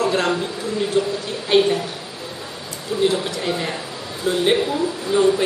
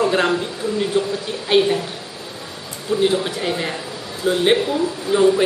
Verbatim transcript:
programme bi pour ñu jox ko ci ay verre pour ñu jox ko ci ay verre loolu lépp ñoo ngi koy